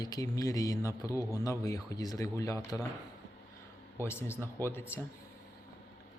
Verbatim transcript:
який міряє напругу на виході з регулятора. Ось він знаходиться.